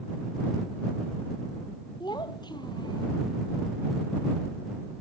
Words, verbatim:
Your turn.